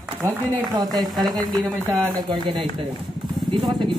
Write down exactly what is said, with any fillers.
Wag din na yung protest. Talagang hindi naman siya nag-organize na rin. Dito ka sa gitna.